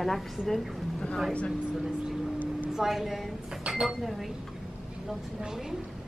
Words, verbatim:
An accident? No. Violence? Not knowing. Not knowing.